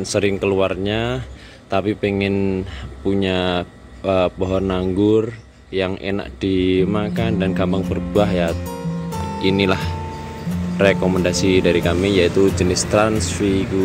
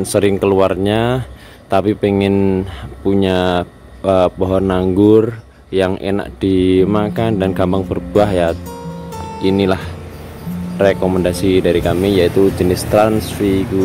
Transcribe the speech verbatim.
sering keluarnya, tapi pengen punya uh, pohon anggur yang enak dimakan dan gampang berbuah ya. Inilah rekomendasi dari kami, yaitu jenis Transvigo.